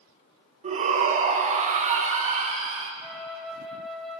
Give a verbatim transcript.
(no speech)